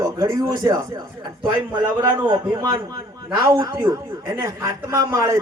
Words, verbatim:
ઘડ્યું છે તોય મલવરાનું અભિમાન ના ઉતર્યું એને હાથમાં માળે